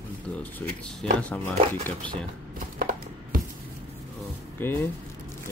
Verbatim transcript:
untuk switchnya sama keycapsnya. Oke.